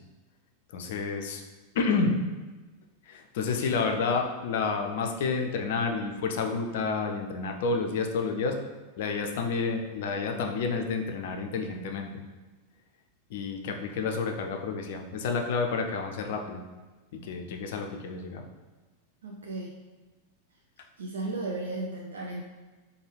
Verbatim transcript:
Entonces, entonces sí, la verdad, la, más que entrenar y fuerza bruta y entrenar todos los días, todos los días, la idea, es también, la idea también es de entrenar inteligentemente y que apliques la sobrecarga progresiva. Esa es la clave para que avances rápido y que llegues a lo que quieres llegar. Ok, quizás lo debería intentar, ¿eh?